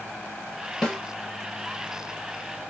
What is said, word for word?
(no speech)